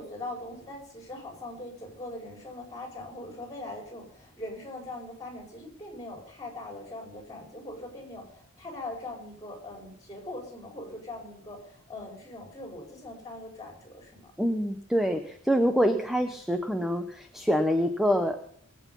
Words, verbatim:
学到的东西，但其实好像对整个的人生的发展，或者说未来的这种人生的这样一个发展，其实并没有太大的这样一个转机，或者说并没有太大的这样的一个嗯结构性的，或者说这样的一个呃这种这种逻辑性的这样一个转折，是吗？嗯，对，就如果一开始可能选了一个